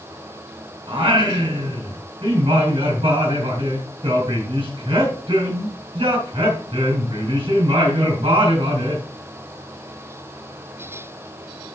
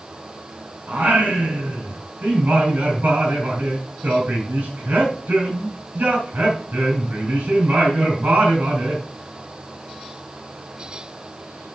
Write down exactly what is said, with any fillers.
In meiner Badewanne, da bin ich Captain. Ja, Captain bin ich in meiner Badewanne.